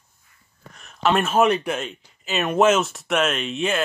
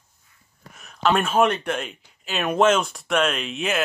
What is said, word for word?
I'm in holiday in Wales today, yeah.